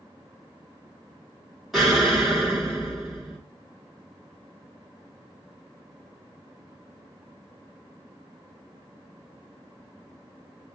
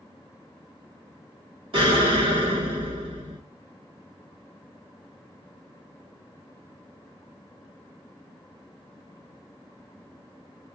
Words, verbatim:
(no speech)